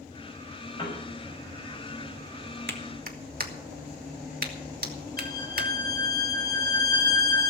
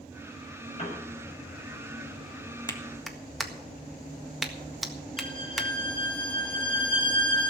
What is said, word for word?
(no speech)